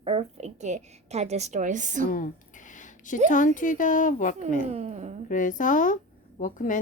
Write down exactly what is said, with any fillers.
earth 이렇게 다 destroy했어. 어. She turned to the workman. 음. 그래서 워크맨